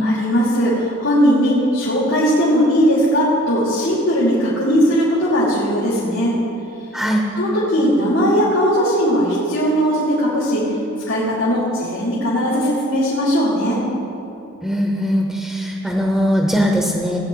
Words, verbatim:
あります。本人に紹介してもいいですかとシンプルに確認することが重要ですね。はい。その時、名前や顔写真は必要に応じて隠し、使い方も事前に必ず説明しましょうね。うんうん。あの、じゃあですね